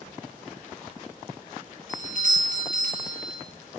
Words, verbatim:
(no speech)